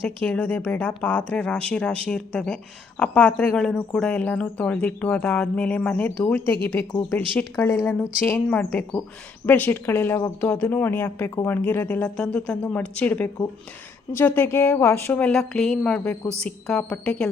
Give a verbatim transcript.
ಕೇಳೋದೇ ಬೇಡ. ಪಾತ್ರೆ ರಾಶಿ ರಾಶಿ ಇರ್ತವೆ. ಆ ಪಾತ್ರೆಗಳನ್ನು ಕೂಡ ಎಲ್ಲನೂ ತೊಳೆದಿಟ್ಟು ಅದಾದಮೇಲೆ ಮನೆ ಧೂಳು ತೆಗಿಬೇಕು. ಬೆಡ್ಶೀಟ್ಗಳೆಲ್ಲನೂ ಚೇಂಜ್ ಮಾಡಬೇಕು. ಬೆಡ್ಶೀಟ್ಗಳೆಲ್ಲ ಒಗೆದು ಅದನ್ನು ಒಣಗಿ ಹಾಕಬೇಕು. ಒಣಗಿರೋದೆಲ್ಲ ತಂದು ತಂದು ಮಡಚಿಡಬೇಕು. ಜೊತೆಗೆ ವಾಶ್ರೂಮ್ ಎಲ್ಲ ಕ್ಲೀನ್ ಮಾಡಬೇಕು. ಸಿಕ್ಕಾಪಟ್ಟೆ ಕೆಲಸ